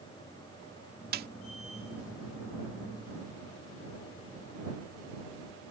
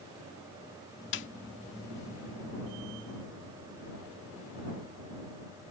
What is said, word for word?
(no speech)